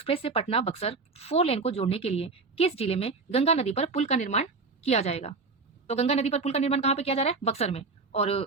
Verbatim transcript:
Express से Patna Buxar four lane को जोड़ने के लिए किस जिले में गंगा नदी पर पुल का निर्माण किया जाएगा? तो गंगा नदी पर पुल का निर्माण कहाँ पे किया जा रहा है? बक्सर में। और